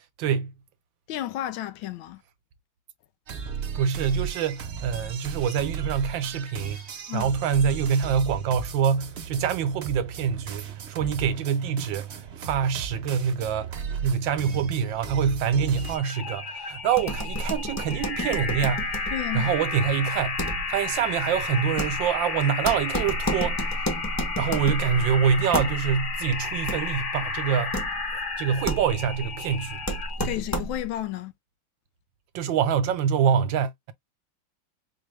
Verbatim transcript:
对。电话诈骗吗？不是，就是呃，就是我在 YouTube 上看视频，然后突然在右边看到个广告说，就加密货币的骗局，说你给这个地址发十个那个那个加密货币，然后他会返给你二十个。然后我看一看，这肯定是骗人的呀。对呀。然后我点开一看，发现下面还有很多人说啊，我拿到了，一看就是托。然后我就感觉我一定要就是自己出一份力，把这个这个汇报一下这个骗局。给谁汇报呢？就是网上有专门做网站，